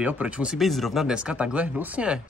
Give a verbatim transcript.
Jo, proč musí být zrovna dneska takhle hnusně?